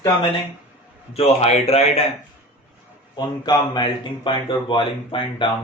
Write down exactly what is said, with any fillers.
इसका मीनिंग जो हाइड्राइड है उनका मेल्टिंग पॉइंट और बॉइलिंग पॉइंट डाउन